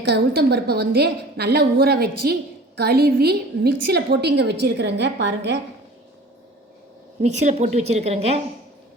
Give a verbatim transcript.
க உளுத்தம்பருப்பை வந்து நல்லா ஊற வச்சு கழுவி மிக்சியில் போட்டு இங்கே வச்சுருக்குறேங்க. பாருங்கள், மிக்சியில் போட்டு வச்சுருக்குறேங்க.